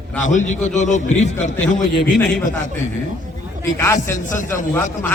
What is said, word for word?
राहुल जी को जो लोग ब्रीफ करते हैं वो ये भी नहीं बताते हैं विकास सेंसस जब हुआ तो